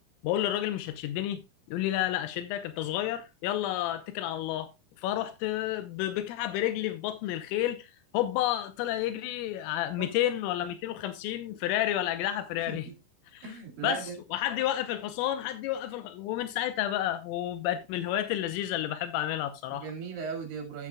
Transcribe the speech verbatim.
بقول للراجل مش هتشدني، يقول لي لا لا اشدك انت صغير، يلا اتكل على الله. فرحت ب- بكعب رجلي في بطن الخيل، هوبا طلع يجري ع- ميتين ولا ميتين وخمسين فراري ولا اجنحه فراري. لا بس جد. وحد يوقف الحصان، حد يوقف الح... ومن ساعتها بقى وبقت من الهوايات اللذيذه اللي بحب اعملها بصراحه. جميلة أوي دي يا إبراهيم.